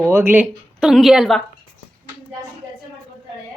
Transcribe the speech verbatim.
ಹೋಗ್ಲಿ ತಂಗಿ ಅಲ್ವಾ.